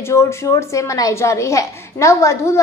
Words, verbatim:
जोर शोर से मनाई जा रही है। नववधु